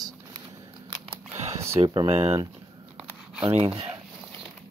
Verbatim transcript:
Superman. I mean,